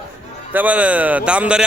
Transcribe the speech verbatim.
তারপর দাম দরে